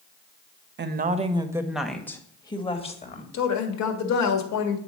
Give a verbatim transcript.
And nodding a good night, he left them. Toda had got the dials pointing